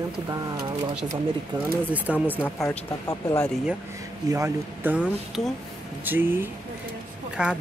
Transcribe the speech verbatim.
Dentro da Lojas Americanas, estamos na parte da papelaria e olha o tanto de cadernos.